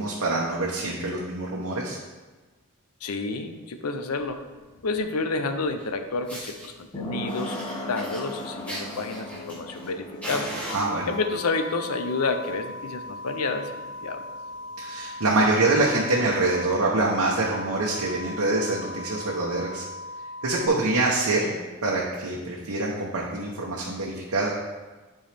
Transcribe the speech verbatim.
para no ver siempre los mismos rumores? Sí, sí puedes hacerlo. Puedes influir dejando de interactuar con ciertos contenidos, ocultándolos o siguiendo páginas de información verificada. Ah, bueno. Cambiar tus hábitos ayuda a que veas noticias más variadas y confiables. La mayoría de la gente a mi alrededor habla más de rumores que ven en redes de noticias verdaderas. ¿Qué se podría hacer para que prefieran compartir información verificada?